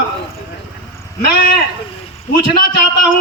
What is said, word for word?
मैं पूछना चाहता हूं